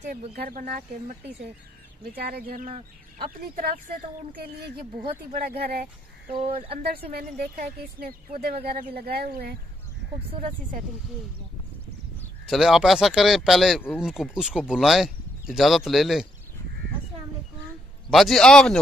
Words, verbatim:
घर बना के मिट्टी से बेचारे जो है ना अपनी तरफ से, तो उनके लिए ये बहुत ही बड़ा घर है। तो अंदर से मैंने देखा है कि इसने पौधे वगैरह भी लगाए हुए हैं, खूबसूरत सी सेटिंग की हुई है। चले आप ऐसा करें, पहले उनको उसको बुलाएं, इजाजत ले लें। अस्सलाम वालेकुम बाजी। आप